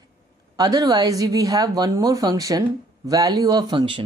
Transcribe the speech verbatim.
Otherwise we have one more function, value of function.